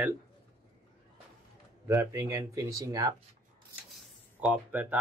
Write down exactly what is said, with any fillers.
drafting and finishing up, copper